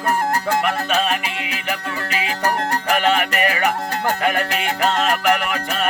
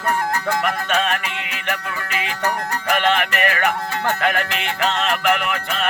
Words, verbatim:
Mandani, the Burrito, Calavera, Masalamita, Balocha,